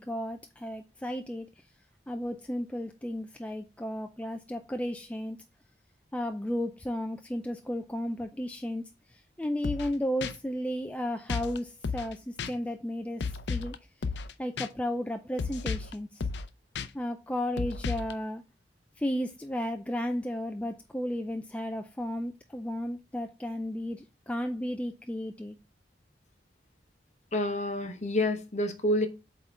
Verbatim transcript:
God, I'm excited about simple things like uh, class decorations, uh, group songs, inter-school competitions, and even those silly uh, house uh, system that made us feel like a proud representations. Uh, college uh, feasts were grander, but school events had a formed warmth that can be can't be recreated. Uh, yes, the school.